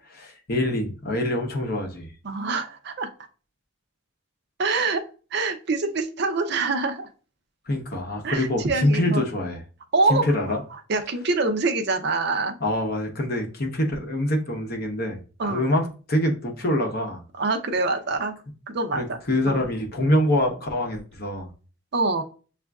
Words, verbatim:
에일리. 아, 에일리 엄청 좋아하지. 아, 비슷비슷하구나. 그니까. 아, 그리고 취향이. 김필도 어. 좋아해. 김필 어? 알아? 야, 김필은 음색이잖아. 아, 맞아. 근데 김필은 음색도 음색인데, 아, 어. 음악 되게 높이 올라가. 아, 그래, 맞아. 그건 그 맞아. 그 어. 사람이 복면가왕에서 어.